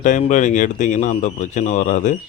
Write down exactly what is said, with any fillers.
டைமில் நீங்கள் எடுத்திங்கன்னா அந்த பிரச்சனை வராது.